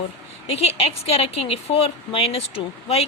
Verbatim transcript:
देखिए एक्स क्या रखेंगे फोर माइनस टू, वाई